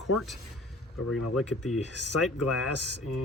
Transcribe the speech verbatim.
quart. But we're gonna look at the sight glass and